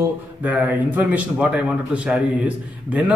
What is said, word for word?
So the information what I wanted to share is, when